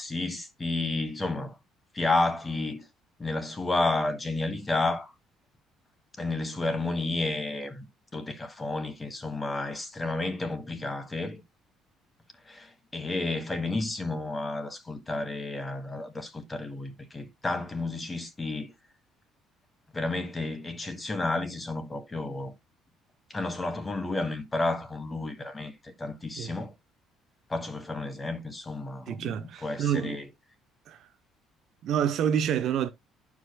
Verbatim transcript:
musicisti, insomma, Fiati nella sua genialità e nelle sue armonie dodecafoniche, insomma, estremamente complicate. E fai benissimo ad ascoltare, ad ad ascoltare lui, perché tanti musicisti veramente eccezionali si sono proprio, hanno suonato con lui, hanno imparato con lui veramente Sì, tantissimo. Faccio per fare un esempio, insomma, sì, chiaro. può No, essere no, stavo dicendo, no,